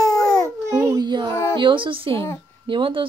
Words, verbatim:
Oh yeah, you also sing. You want to